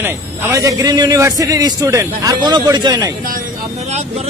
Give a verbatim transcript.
নাই, আমরা যে গ্রিন ইউনিভার্সিটির স্টুডেন্ট, আর কোনো পরিচয় নাই।